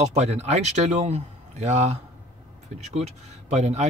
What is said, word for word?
Auch bei den Einstellungen, ja, finde ich gut. Bei den Einstellungen